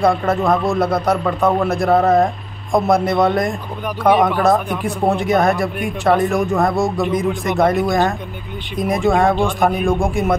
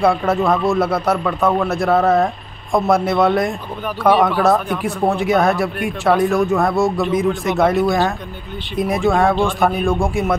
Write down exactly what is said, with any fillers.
आंकड़ा जो है वो लगातार बढ़ता हुआ नज़र आ रहा है और मरने वाले का आंकड़ा इक्कीस पहुंच गया है, जबकि चालीस लोग जो हैं वो गंभीर रूप से घायल हुए हैं। इन्हें जो है वो स्थानीय लोगों की मदद